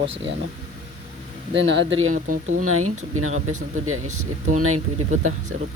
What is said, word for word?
Tapos yan, no? Then, na-adri ang itong two nine. So, pinaka-best na to dia is two nine. Pwede po ta.